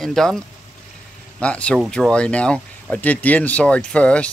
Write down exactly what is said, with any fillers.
Done. That's all dry now. I did the inside first.